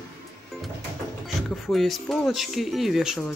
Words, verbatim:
В шкафу есть полочки и вешалочка.